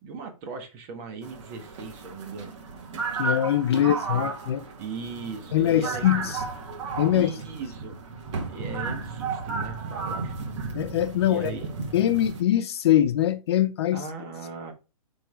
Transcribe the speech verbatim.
de uma trocha que chama M dezesseis, se eu não me engano. Que é o inglês, né? Isso. M I seis. M I seis. Isso. É M seis, né? É, é, não, aí... é M I seis, né? M I seis. Ah,